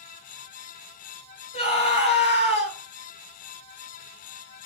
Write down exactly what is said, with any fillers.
(no speech)